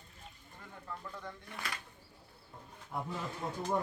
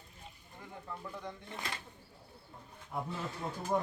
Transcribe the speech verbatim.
আপনারা কতবার